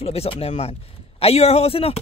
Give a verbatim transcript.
Love this up there, man. Are you your house, you know?